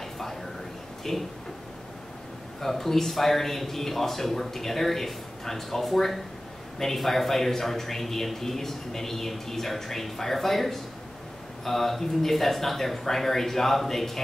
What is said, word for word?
Fire or E M T. Uh, police, fire, and E M T also work together if times call for it. Many firefighters are trained E M Ts, and many E M Ts are trained firefighters. Uh, even if that's not their primary job, they can